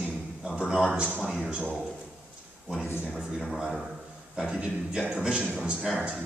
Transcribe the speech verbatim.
Uh, Bernard was twenty years old when he became a Freedom Rider. In fact, he didn't get permission from his parents. He